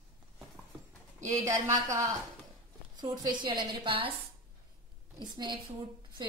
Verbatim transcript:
ये डरमा का fruit facial है मेरे पास। इसमें फ्रूट